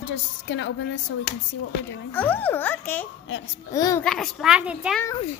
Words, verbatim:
Just gonna open this so we can see what we're doing. Oh, okay. Ooh, gotta splash it down.